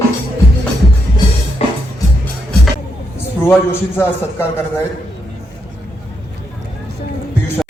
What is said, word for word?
स्पृहा जोशींचा सत्कार करत आहेत.